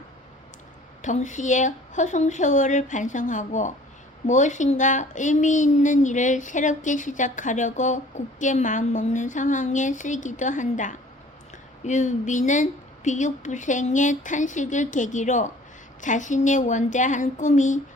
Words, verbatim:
동시에 허송 세월을 반성하고 무엇인가 의미 있는 일을 새롭게 시작하려고 굳게 마음먹는 상황에 쓰이기도 한다. 유비는 비극부생의 탄식을 계기로 자신의 원대한 꿈이